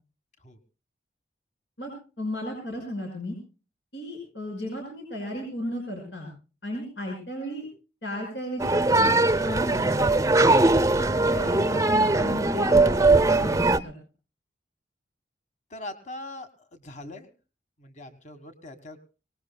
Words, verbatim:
हो. मग मला खरं सांगा तुम्ही, की अ, जेव्हा तुम्ही तयारी पूर्ण करता आणि आयत्या वेळी त्याच्या ऐवजी तुम्ही थोडंसं जास्त करता, तेव्हा तुम्हाला काय वाटतं? काय करावं विचाराल? तर आता झालंय. म्हणजे आमच्याबरोबर त्याच्या